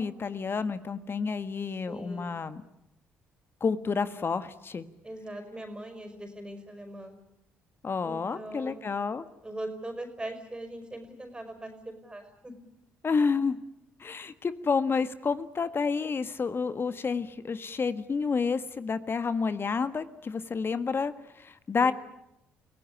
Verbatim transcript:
italiano, então tem aí Sim. uma cultura forte. Exato, minha mãe é de descendência alemã. Ó, que Então, legal. o Oktoberfest a gente sempre tentava participar. Que bom, mas conta daí isso, o o chei o cheirinho esse da terra molhada que você lembra da